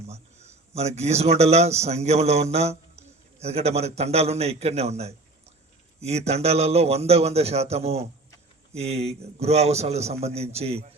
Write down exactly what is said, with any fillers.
మన గీసుగొండల సంఘంలో ఉన్న, ఎందుకంటే మనకి తండాలు ఉన్నాయి, ఇక్కడనే ఉన్నాయి. ఈ తండాలలో వంద వంద శాతము ఈ గృహ అవసరాలకు సంబంధించి